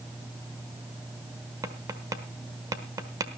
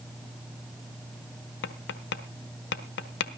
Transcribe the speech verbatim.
(no speech)